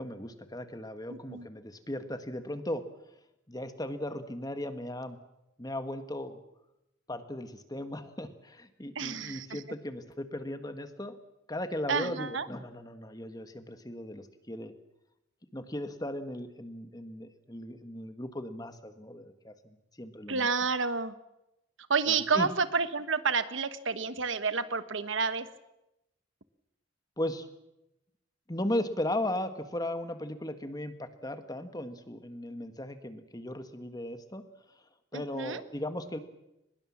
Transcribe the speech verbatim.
me gusta, cada que la veo como que Ujú. me despierta así, de pronto, ya esta vida rutinaria me ha me ha vuelto parte del sistema, y y y siento que me estoy perdiendo en esto. Cada que la veo digo: Ajá. "No, no, no, no, no", yo yo siempre he sido de los que quiere no quiere estar en el en en el en el grupo de masas, ¿no?, de que hacen siempre lo mismo. Claro. Oye, ¿y Sí, cómo y fue, por ejemplo, para ti la experiencia de verla por primera vez? Pues, no me esperaba que fuera una película que me iba a impactar tanto en su en el mensaje que me que yo recibí de esto, Ujú. pero digamos que